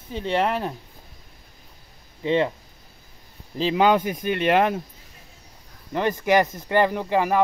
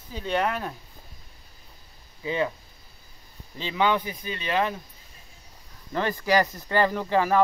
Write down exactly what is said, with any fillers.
Siciliana. Aqui, ó. Limão siciliano. Não esquece, se inscreve no canal.